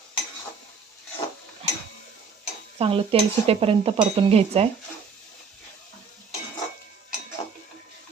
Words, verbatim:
चांगलं तेल सुटेपर्यंत परतून घ्यायचं आहे.